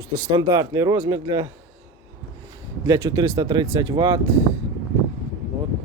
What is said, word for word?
Стандартний розмір для, для чотириста тридцять ватт.